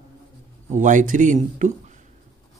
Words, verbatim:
Y three into